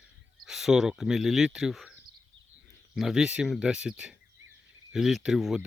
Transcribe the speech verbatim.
сорок мілілітрів на вісім-десять літрів води.